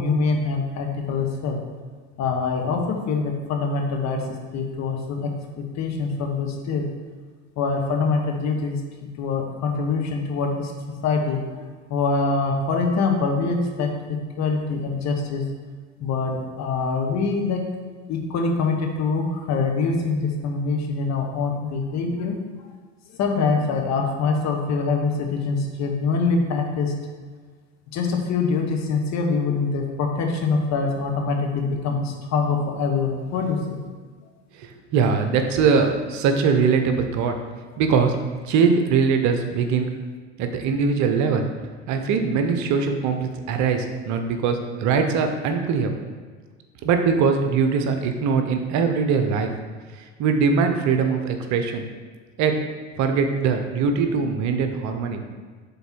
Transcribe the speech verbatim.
human and ethical as well. Uh, I often feel that fundamental rights speak to our expectations from the state, while fundamental duties speak to our contribution toward the society. Well, for example, we expect equality and justice, but are we like equally committed to reducing discrimination in our own behavior? Sometimes I ask myself if every citizen genuinely practiced just a few duties sincerely, would the protection of rights automatically become stronger for everyone? What do you say? Yeah, that's a, such a relatable thought because change really does begin at the individual level. I feel many social conflicts arise not because rights are unclear, but because duties are ignored in everyday life. We demand freedom of expression, yet forget the duty to maintain harmony.